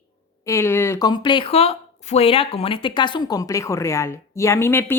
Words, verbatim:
el complejo fuera, como en este caso, un complejo real. Y a mí me pide